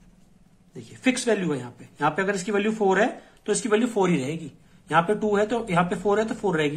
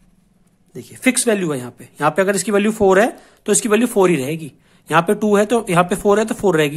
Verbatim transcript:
देखिए fix value है यहाँ पे, यहाँ पे अगर इसकी वैल्यू फोर है तो इसकी वैल्यू फोर ही रहेगी, यहाँ पे टू है तो यहाँ पे फोर है तो फोर रहेगी।